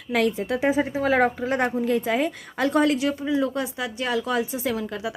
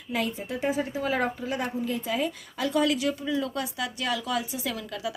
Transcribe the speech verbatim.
नाहीच आहे. तर त्यासाठी तुम्हाला डॉक्टरला दाखवून घ्यायचं आहे. अल्कोहोलिक जे पण लोक असतात जे अल्कोहोलचं सेवन करतात